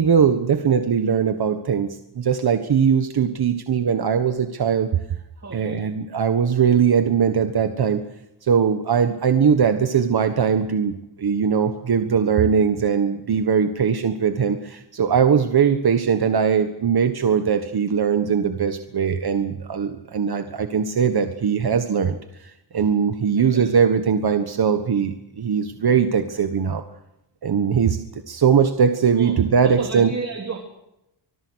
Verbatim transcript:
He will definitely learn about things, just like he used to teach me when I was a child, and I was really adamant at that time. So I I knew that this is my time to, you know, give the learnings and be very patient with him. So I was very patient, and I made sure that he learns in the best way, and I'll- and I, I can say that he has learned, and he uses everything by himself. He he's very tech savvy now, and he's so much tech savvy to that extent.